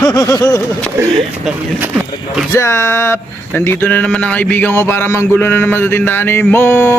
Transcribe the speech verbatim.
What's up? Nandito na naman ang kaibigan ko para manggulo na naman sa tindahan ni Mo.